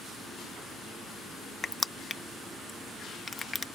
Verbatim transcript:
(no speech)